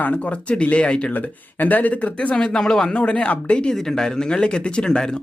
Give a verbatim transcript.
ആണ് കുറച്ച് ഡിലേ ആയിട്ടുള്ളത്. എന്തായാലും ഇത് കൃത്യസമയത്ത് നമ്മൾ വന്ന ഉടനെ അപ്ഡേറ്റ് ചെയ്തിട്ടുണ്ടായിരുന്നു, നിങ്ങളിലേക്ക് എത്തിച്ചിട്ടുണ്ടായിരുന്നു.